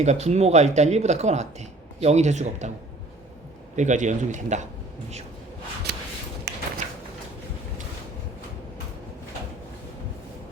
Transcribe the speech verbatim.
그러니까 분모가 일단 일보다 크거나 같아. 영이 될 수가 없다고. 여기까지 연속이 된다. 이런 식으로.